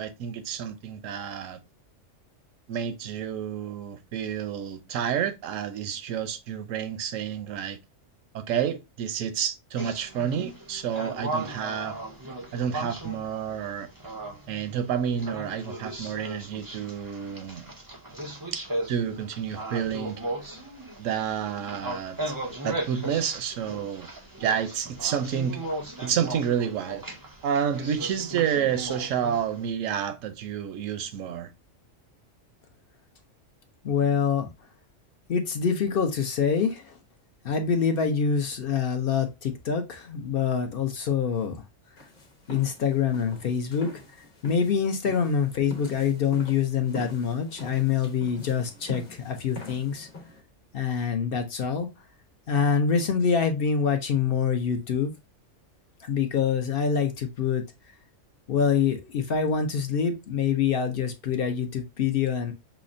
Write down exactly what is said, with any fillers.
I think it's something that made you feel tired. Uh, it's just your brain saying like, okay, this is too much funny, so I don't have, I don't have more uh, dopamine, or I don't have more energy to to continue uh, feeling two modes. Uh, that and well, that goodness. So yeah, it's it's uh, in something, modes it's and something really multiple wild. modes. And This which is is the the single mode. social media app that you use more? Well, it's difficult to say. I believe I use a lot TikTok, but also Instagram and Facebook. Maybe Instagram and Facebook I don't use them that much. I maybe just check a few things and that's all. And recently I've been watching more YouTube because I like to put, well, i- if I want to sleep, maybe I'll just put a YouTube video and